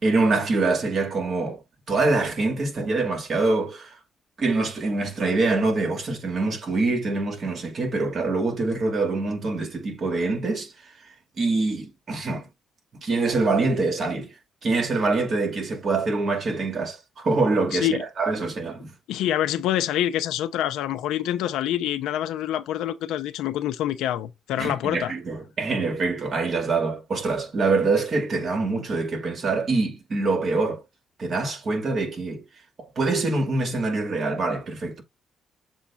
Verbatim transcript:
en una ciudad. Sería como toda la gente estaría demasiado en, nuestra en nuestra idea, ¿no? De, ostras, tenemos que huir, tenemos que no sé qué, pero claro, luego te ves rodeado de un montón de este tipo de entes y ¿quién es el valiente de salir? ¿Quién es el valiente de que se pueda hacer un machete en casa? O lo que Sí, sea, ¿sabes? O sea, y a ver si puede salir, que esa es otra. O sea, a lo mejor yo intento salir y nada más abrir la puerta, lo que tú has dicho, me encuentro un zombie, ¿qué hago? Cerrar la en puerta. efecto, en efecto, ahí le has dado. Ostras, la verdad es que te da mucho de qué pensar y lo peor, te das cuenta de que puede ser un, un escenario real, vale, perfecto.